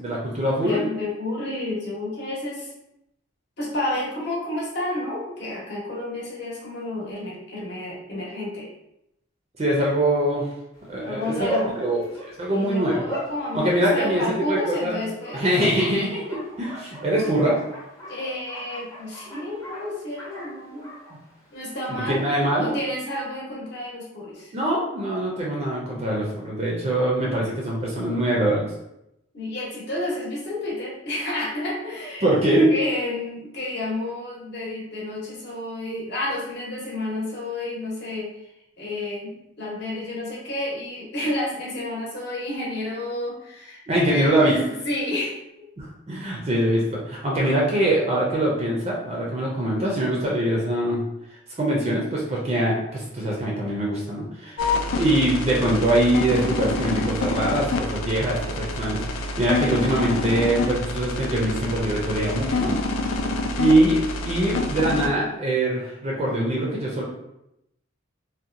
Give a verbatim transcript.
de la cultura De, furry. de furries, yo muchas veces, pues para ver cómo, cómo están, ¿no? Que acá en Colombia eso ya es como emer- emer- emergente. Sí, es algo, eh, Algo es algo nuevo. nuevo, sí, es algo muy nuevo. Yo, como a mí Aunque me mira que a gustan mí ese tipo de algunos, cosas. entonces pues, ¿Eres furra? eh, pues sí, puedo decirlo, ¿no? No está ¿No tiene mal. nada de ¿O malo? tienes algo en contra de los furries? No, no, no tengo nada en contra de los furros. De hecho, me parece que son personas muy agradables. Y exitosos, ¿has visto en Twitter? ¿Por qué? Que, que digamos, de, de noche soy, ah, los fines de semana soy, no sé, eh, Blackberry, yo no sé qué, y en, las, en semana soy ingeniero Ah, ingeniero de, David. de- sí. Sí, lo he visto. Aunque mira que ahora que lo piensa, ahora que me lo comentas, sí me gustaría ir a esa- esas convenciones, pues porque, ah, pues tú sabes que a mí también me gusta, ¿no? Y de pronto ahí descubras que venden cosas raras, cosas viejas, cosas extrañas. Mira que yo últimamente, pues tú sabes que yo he visto un de Corea mucho, ¿no? Y, y de la nada eh, recordé un libro que yo solo